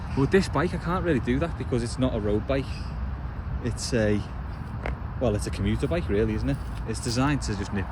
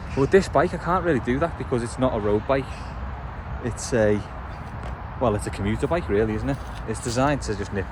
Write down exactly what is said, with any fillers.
But with this bike I can't really do that because it's not a road bike. It's a, well, it's a commuter bike really, isn't it? It's designed to just nip